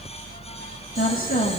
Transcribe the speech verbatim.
Not a stone.